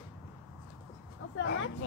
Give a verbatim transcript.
On fait un match?